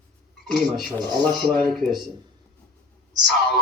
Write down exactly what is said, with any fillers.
İyi maşallah. Allah kolaylık versin. Sağ olun.